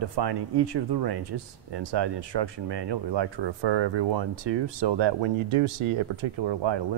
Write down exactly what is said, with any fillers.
defining each of the ranges inside the instruction manual we like to refer everyone to, so that when you do see a particular light illuminated